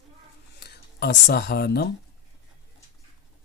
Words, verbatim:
Assahanam